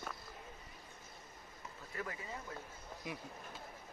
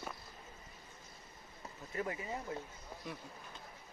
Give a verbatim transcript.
पत्थर बैठे ना बड़े।